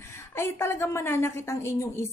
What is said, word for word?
ay talagang mananakit ang inyong isip.